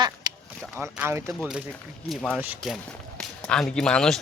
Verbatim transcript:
আমি তো বলতেছি কি মানুষ কেন, আমি কি মানুষ